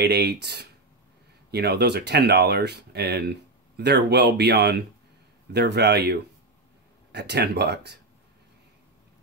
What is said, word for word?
eight, you know, those are ten dollars, and they're well beyond their value at ten bucks.